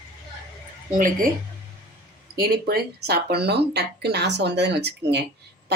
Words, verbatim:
உங்களுக்கு இனிப்பு சாப்பிட்ணும் டக்குன்னு ஆசை வந்ததுன்னு வச்சுக்கோங்க.